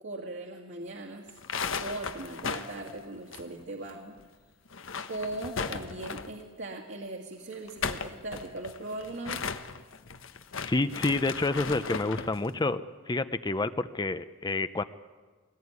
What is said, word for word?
correr en las mañanas o al final de la tarde cuando el sol esté bajo. Como también está el ejercicio de bicicleta estática. ¿Lo has probado alguna vez? Sí, sí, de hecho ese es el que me gusta mucho. Fíjate que igual porque eh, cuando